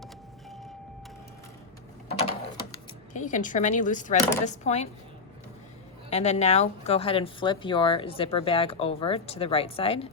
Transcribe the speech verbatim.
Okay, you can trim any loose threads at this point. And then now go ahead and flip your zipper bag over to the right side